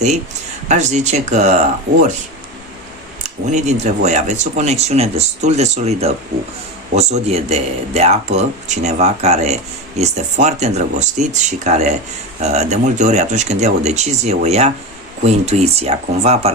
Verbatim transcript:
aș zice că ori unii dintre voi aveți o conexiune destul de solidă cu o zodie de, de apă, cineva care este foarte îndrăgostit și care de multe ori atunci când ia o decizie o ia cu intuiția, cumva